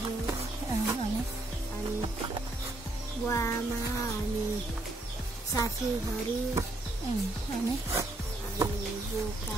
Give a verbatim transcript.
अनि बुवामा अनि साथीहरू अनि बोका